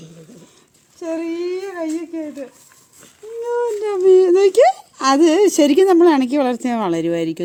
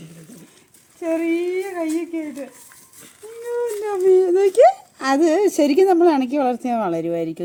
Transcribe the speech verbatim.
ചെറിയ കയ്യൊക്കെ ആയിട്ട് അത് ശരിക്കും നമ്മൾ ഇണക്കി വളർത്തിയാൽ വളരുമായിരിക്കും.